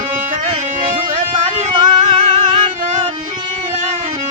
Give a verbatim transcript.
સુખે જુએ તારી વાત